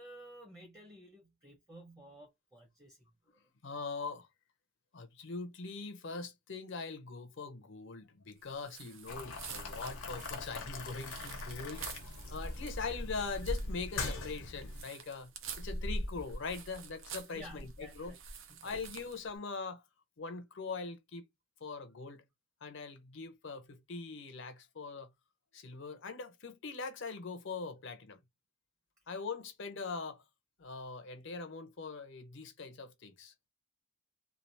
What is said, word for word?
uh, metal you prefer for purchasing? Uh, Absolutely. First thing I'll go for gold because you know for what purpose I'm going to gold. Uh, at least I'll uh, just make a separation. Like uh, it's a three crore, right? The, that's the price Yeah, money, right, that's bro? right. I'll give some uh, one crore. I'll keep for gold, and I'll give uh, fifty lakhs for silver, and uh, fifty lakhs I'll go for platinum. I won't spend uh, uh, entire amount for uh, these kinds of things.